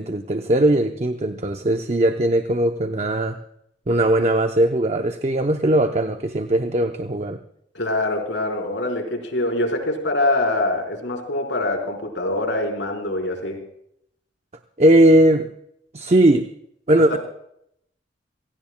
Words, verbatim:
entre el tercero y el quinto, entonces sí ya tiene como que una, una buena base de jugadores, que digamos que es lo bacano, que siempre hay gente con quien jugar. Claro, claro, órale, qué chido. Yo sé que es para, es más como para computadora y mando y así. Eh, sí, bueno,